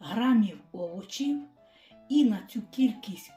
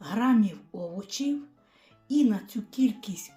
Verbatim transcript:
грамів овочів і на цю кількість